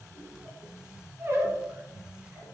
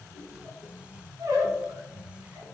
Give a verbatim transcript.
(no speech)